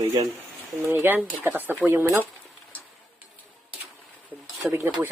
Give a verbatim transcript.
Mga igan, mga igan, nagkatas na po yung manok. Tubig na po siya.